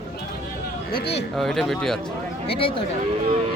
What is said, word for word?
বেটি ও এটা বেটি আছে এটাই তো